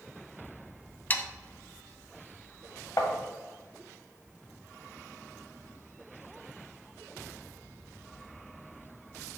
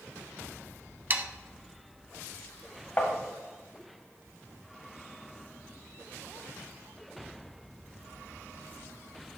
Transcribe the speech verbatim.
(no speech)